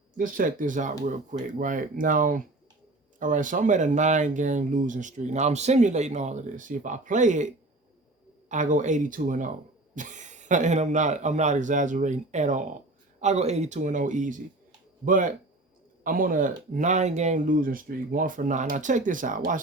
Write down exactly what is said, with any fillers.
let's check this out real quick, right? Now, all right, so I'm at a nine-game losing streak. Now, I'm simulating all of this. See, if I play it, I go eighty-two and oh. And I'm not I'm not exaggerating at all. I go eighty-two and oh easy. But I'm on a nine-game losing streak, one for nine. Now, check this out. Watch